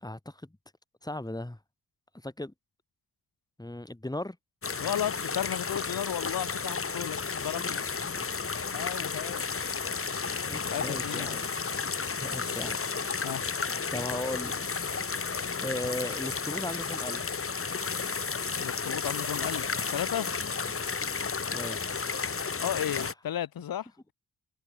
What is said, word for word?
اعتقد صعب ده. اعتقد مم، الدينار. غلط، كارنك بتقول الدينار والله في واحد بتقول لك ضربت. اه وهي ماشي يعني. ماشي يعني. اه طب هقول آه، الاخطبوط عنده كام قلب؟ الاخطبوط عنده كام قلب؟ ثلاثة؟ ماشي اه ايه صح. ثلاثة صح؟